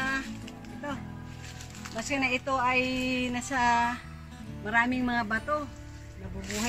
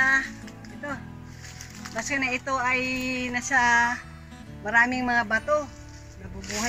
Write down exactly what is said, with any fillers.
Ah, ito. Basta na ito ay nasa maraming mga bato. Nabubuhay.